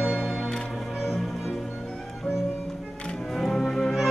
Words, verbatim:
(no speech)